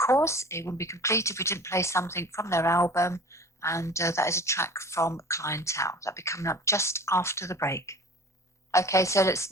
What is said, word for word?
course, it wouldn't be complete if we didn't play something from their album, and uh, that is a track from Clientele. That'll be coming up just after the break. Okay, so let's